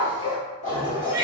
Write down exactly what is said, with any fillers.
(no speech)